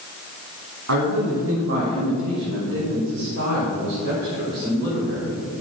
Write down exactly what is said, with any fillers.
I really think my imitation of Dickens' style was dexterous and literary.